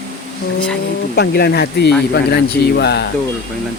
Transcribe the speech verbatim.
Oh, saya itu panggilan hati, panggilan, panggilan hati. Jiwa. Betul, panggilan